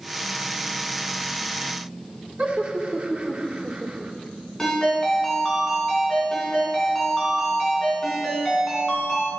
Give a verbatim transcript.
(no speech)